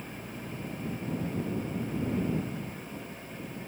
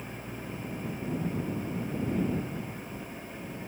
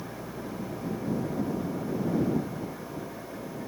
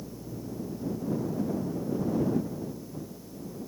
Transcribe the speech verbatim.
(no speech)